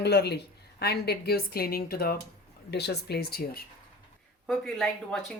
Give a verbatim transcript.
regularly, and it gives cleaning to the dishes placed here. Hope you liked watching